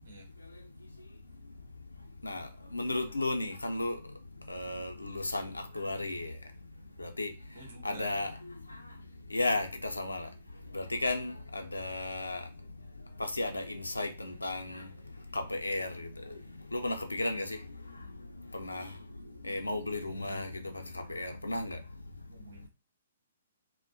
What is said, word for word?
Hmm. Nah, menurut lu nih, kan lu uh, lulusan aktuari ya. Berarti ada, ya kita sama lah. Berarti kan ada, pasti ada insight tentang K P R gitu. Lu pernah kepikiran gak sih? Pernah eh mau beli rumah gitu pakai K P R, pernah nggak?